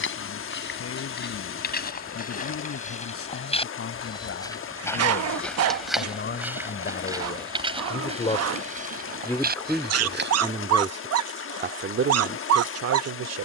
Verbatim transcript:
With the beauty of heaven stands upon him brow, as an army in battle array. You would love it. You would cleave to it and embrace it. After little men take charge of the ship,